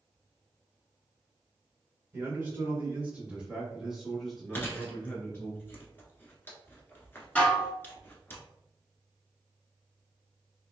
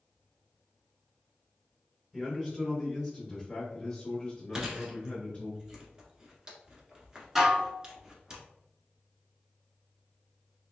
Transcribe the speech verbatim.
He understood on the instant a fact that his soldiers did not comprehend until